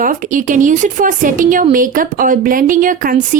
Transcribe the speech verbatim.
You can use it for setting your makeup or blending your concealer